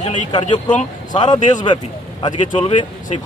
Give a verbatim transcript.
এই কার্যক্রম সারা দেশব্যাপী আজকে চলবে। সেই